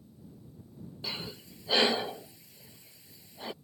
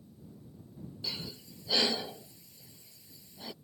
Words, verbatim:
(no speech)